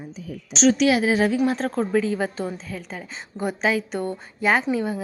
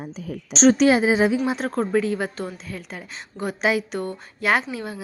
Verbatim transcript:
ಅಂತ ಹೇಳ್ತಾರೆ. ಶ್ರುತಿ ಆದರೆ ರವಿಗೆ ಮಾತ್ರ ಕೊಡಬೇಡಿ ಇವತ್ತು ಅಂತ ಹೇಳ್ತಾಳೆ. ಗೊತ್ತಾಯಿತು, ಯಾಕೆ ನೀವು